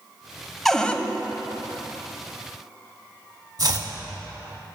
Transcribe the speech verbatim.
(no speech)